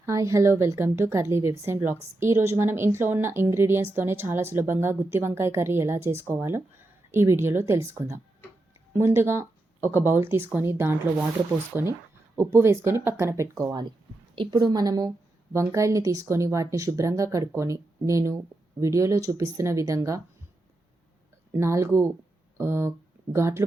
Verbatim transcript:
Hi hello welcome to curly webs and blogs. ఈరోజు మనం ఇంట్లో ఉన్న ఇంగ్రీడియంట్స్తోనే చాలా సులభంగా గుత్తి వంకాయ కర్రీ ఎలా చేసుకోవాలో ఈ వీడియోలో తెలుసుకుందాం. ముందుగా ఒక బౌల్ తీసుకొని దాంట్లో వాటర్ పోసుకొని ఉప్పు వేసుకొని పక్కన పెట్టుకోవాలి. ఇప్పుడు మనము వంకాయల్ని తీసుకొని వాటిని శుభ్రంగా కడుక్కొని నేను వీడియోలో చూపిస్తున్న విధంగా నాలుగు ఘాట్లు